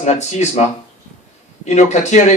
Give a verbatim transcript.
nazizma, in o katere